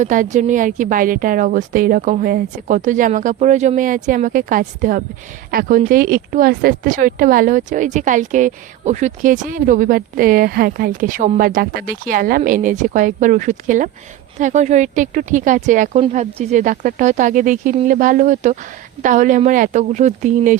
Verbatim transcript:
তো তার জন্যই আর কি বাইরেটার অবস্থা এরকম হয়ে আছে, কত জামা কাপড়ও জমে আছে, আমাকে কাচতে হবে। এখন যেই একটু আস্তে আস্তে শরীরটা ভালো হচ্ছে, ওই যে কালকে ওষুধ খেয়েছি রবিবার, হ্যাঁ কালকে সোমবার ডাক্তার দেখিয়ে আনলাম, এনে যে কয়েকবার ওষুধ খেলাম, তো এখন শরীরটা একটু ঠিক আছে। এখন ভাবছি যে ডাক্তারটা হয়তো আগে দেখিয়ে নিলে ভালো হতো, তাহলে আমার এতগুলো দিন এই